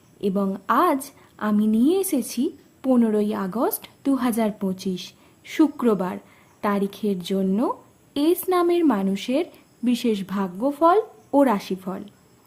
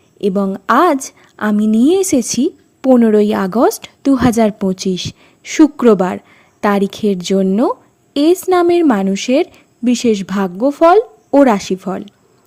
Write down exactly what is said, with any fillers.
এবং আজ আমি নিয়ে এসেছি পনেরোই আগস্ট দু হাজার পঁচিশ শুক্রবার তারিখের জন্য এস নামের মানুষের বিশেষ ভাগ্যফল ও রাশিফল।